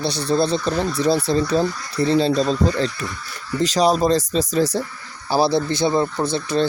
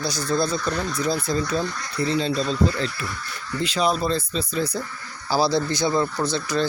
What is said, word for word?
সাথে যোগাযোগ করবেন zero one seven one three nine double four eight two. বিশাল বড় স্পেস রয়েছে, আমাদের বিশাল বড় প্রজেক্ট রয়েছে।